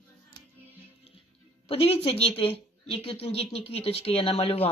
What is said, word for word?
Подивіться, діти, які тендітні квіточки я намалювала.